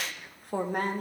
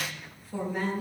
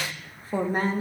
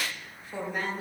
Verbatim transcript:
for man